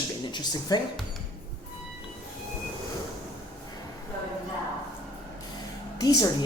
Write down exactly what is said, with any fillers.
Should be an interesting thing. These are the